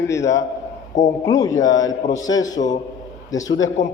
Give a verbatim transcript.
concluya el proceso de su descomposición